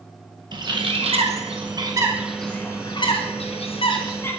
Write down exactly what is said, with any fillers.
(no speech)